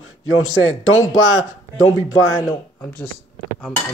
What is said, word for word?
You know what I'm saying? Don't buy, don't be buying no, I'm just, I'm, I'm